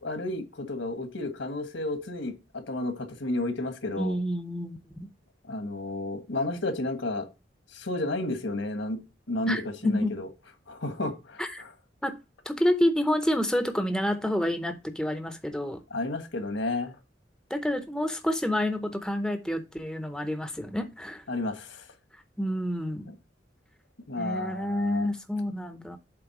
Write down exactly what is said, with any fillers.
悪いことが起きる可能性を常に頭の片隅に置いてますけど、うん、あのあの人たちなんかそうじゃないんですよね。なん、なんでか知んないけど。まあ、時々日本人もそういうとこ見習った方がいいなって時はありますけど、ありますけどね。だからもう少し周りのこと考えてよっていうのもありますよね。あります。うん。まあ、えー、そうなんだ。